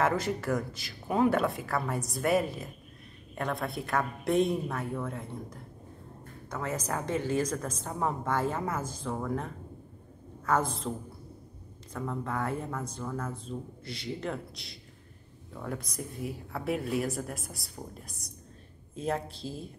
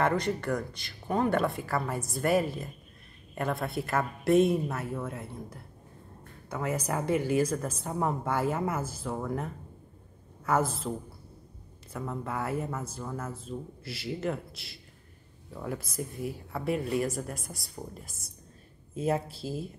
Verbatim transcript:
para o gigante. Quando ela ficar mais velha, ela vai ficar bem maior ainda. Então, essa é a beleza da samambaia amazona azul. Samambaia amazona azul gigante. Olha para você ver a beleza dessas folhas. E aqui